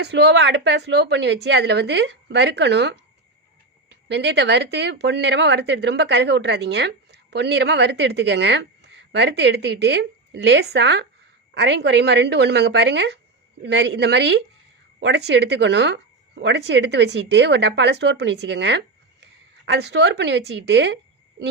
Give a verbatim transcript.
ஸ்லோவாக அடுப்பை ஸ்லோ பண்ணி வச்சு அதில் வந்து வறுக்கணும். வெந்தயத்தை வறுத்து பொன்னிறமாக வறுத்து எடுத்து ரொம்ப கருக விட்றாதீங்க. பொன்னிறமாக வறுத்து எடுத்துக்கோங்க. வறுத்து எடுத்துக்கிட்டு லேசாக அரையும் குறையுமா ரெண்டு ஒன்றுமாங்க பாருங்கள். இது மாதிரி இந்த மாதிரி உடச்சி எடுத்துக்கணும். உடச்சி எடுத்து வச்சுக்கிட்டு ஒரு டப்பாவில் ஸ்டோர் பண்ணி வச்சுக்கோங்க. அதை ஸ்டோர் பண்ணி வச்சுக்கிட்டு